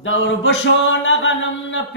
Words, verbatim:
د وربشو نه غنم نه